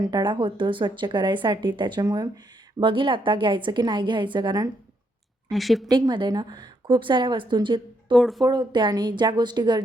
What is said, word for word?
कंटाळा होतो स्वच्छ करायसाठी, त्याच्यामुळे बघील आता घ्यायचं की नाही घ्यायचं, कारण शिफ्टिंगमध्ये ना खूप साऱ्या वस्तूंची तोडफोड होते आणि ज्या गोष्टी गर